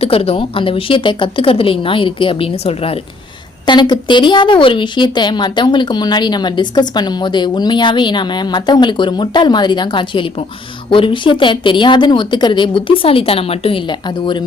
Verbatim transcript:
கத்துக்கிறதும் அந்த விஷயத்த கத்துக்கிறதுலையும் தான் இருக்கு அப்படின்னு சொல்றாரு. தனக்கு தெரியாத ஒரு விஷயத்த மற்றவங்களுக்கு முன்னாடி நம்ம டிஸ்கஸ் பண்ணும்போது உண்மையாவே நாம மற்றவங்களுக்கு ஒரு முட்டாள் மாதிரி தான் காட்சியளிப்போம். ஒரு விஷயத்த தெரியாதுன்னு ஒத்துக்கிறதே புத்திசாலித்தனம் மட்டும் இல்லை, அது ஒரு